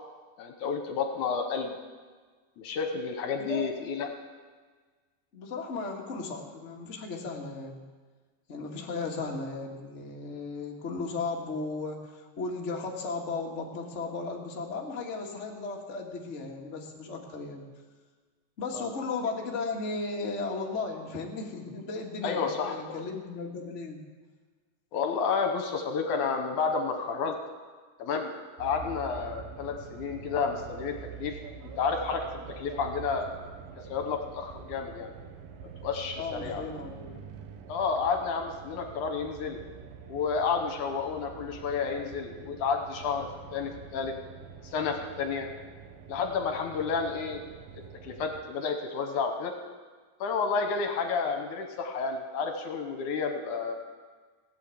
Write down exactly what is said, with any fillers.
يعني انت قلت بطنه قلب، مش شايف ان الحاجات دي لا، تقيله؟ بصراحة ما كله صعب، ما مفيش حاجة سهلة يعني. يعني مفيش حاجة سهلة يعني، إيه، كله صعب و... والجراحات صعبة والبطنات صعبة والقلب صعب. أهم حاجة بس حاجة أنت تعرف تأدي فيها يعني، بس مش أكتر يعني. بس اه. وكله بعد كده يعني على الله يعني، فاهمني. أنت إيه الدنيا ايوه معاك؟ صح. كلمني كده، بتعمل إيه؟ والله بص يا صديقي، انا من بعد ما اتخرجت، تمام، قعدنا ثلاث سنين كده مستنيين التكليف. انت عارف حركه التكليف عندنا كصيادله بتتاخر جامد يعني، ما بتبقاش اه، ألف سريعه. سلامة عليك. اه، قعدنا يا عم مستنيين القرار ينزل، وقعدوا يشوقونا كل شويه ينزل، وتعدي شهر في التاني في التالت، سنه في التانيه، لحد ما الحمد لله يعني ايه التكليفات بدات تتوزع وكده. فانا والله جالي حاجه مديريه صحه، يعني انت عارف شغل المديريه بيبقى